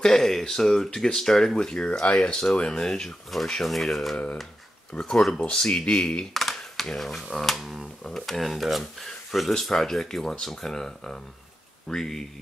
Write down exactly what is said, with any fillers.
Okay, so to get started with your I S O image, of course you'll need a, a recordable C D, you know, um, and um, for this project you want some kind of um, re